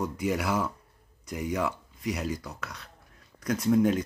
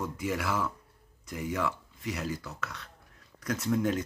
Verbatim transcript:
ديالها حتى هي فيها لي طوكار. كنتمنى